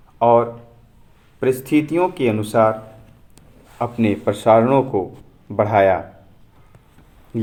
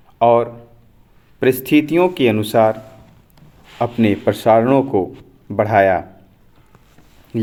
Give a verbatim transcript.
और परिस्थितियों के अनुसार अपने प्रसारणों को बढ़ाया।